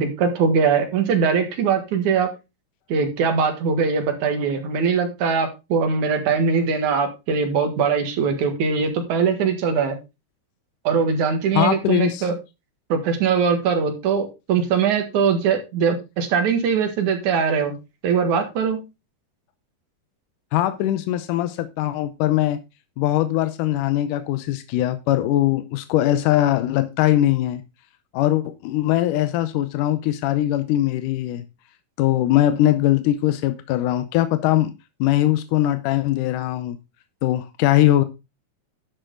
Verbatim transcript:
दिक्कत हो गया है, उनसे डायरेक्ट ही बात कीजिए आप कि क्या बात हो गई है बताइए। हमें नहीं लगता है आपको अब मेरा टाइम नहीं देना आपके लिए बहुत बड़ा इश्यू है, क्योंकि ये तो पहले से भी चल रहा है और वो भी जानती नहीं है हाँ कि तो तुम एक इस प्रोफेशनल वर्कर हो, तो तुम समय तो ज- जब स्टार्टिंग से ही वैसे देते आ रहे हो, तो एक बार बात करो। हाँ प्रिंस, मैं समझ सकता हूँ, पर मैं बहुत बार समझाने का कोशिश किया, पर वो उसको ऐसा लगता ही नहीं है। और वो- मैं ऐसा सोच रहा हूँ कि सारी गलती मेरी ही है, तो मैं अपने गलती को एक्सेप्ट कर रहा हूँ। क्या पता मैं ही उसको ना टाइम दे रहा हूँ, तो क्या ही होगा।